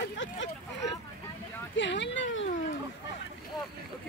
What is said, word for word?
Ja, hallo.